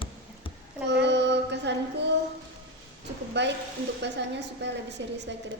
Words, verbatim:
Kalau kesanku cukup baik untuk bahasanya supaya lebih serius lagi ke depan.